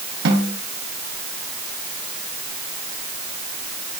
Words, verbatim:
(no speech)